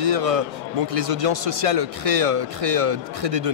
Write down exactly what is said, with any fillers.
dire, bon, que les audiences sociales créent, créent, créent des données.